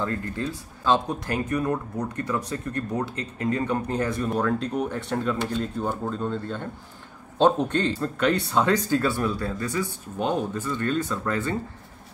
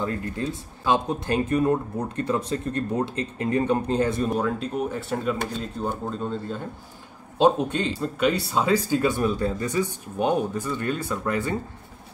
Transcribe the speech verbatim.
सारी डिटेल्स आपको thank you note boat की तरफ से, क्योंकि बोट एक इंडियन कंपनी है, एज यू वारंटी को एक्सटेंड करने के लिए क्यूआर कोड इन्होंने दिया है। और ओके, इसमें कई सारे स्टिकर्स मिलते हैं। This is wow, this is really surprising.